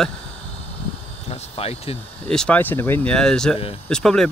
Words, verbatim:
That's fighting. It's fighting the wind, yeah. There's, a, yeah. there's probably a